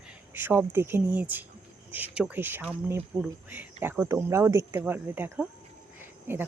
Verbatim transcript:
সব দেখে নিয়েছি চোখের সামনে পুরো। দেখো তোমরাও দেখতে পারবে, দেখো এটা